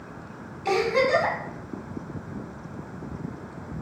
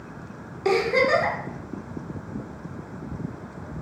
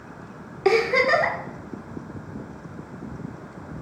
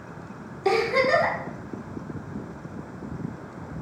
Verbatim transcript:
(no speech)